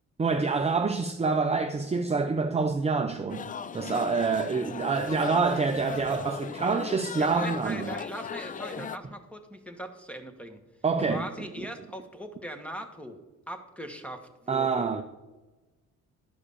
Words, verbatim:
Die arabische Sklaverei existiert seit über tausend Jahren schon. Das, äh, der, der, der, der afrikanische Sklavenhandel. Lass, lass mal kurz mich den Satz zu Ende bringen. Okay. Quasi erst auf Druck der NATO abgeschafft wurde. Ah.